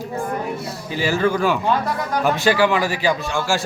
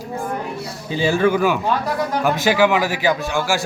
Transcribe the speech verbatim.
ಇಲ್ಲಿ ಎಲ್ರಿಗೂ ಅಭಿಷೇಕ ಮಾಡೋದಕ್ಕೆ ಅವಕಾಶ